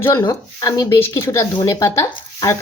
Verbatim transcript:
জন্য আমি বেশ কিছুটা ধনেপাতা আর